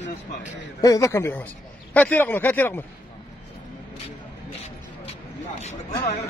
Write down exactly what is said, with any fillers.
ايه ذاك نبيعوه. هات لي رقمك هات لي رقمك.